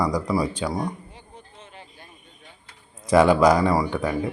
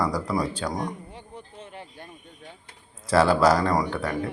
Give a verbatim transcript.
అందరితో వచ్చాము. చాలా బాగానే ఉంటుందండి.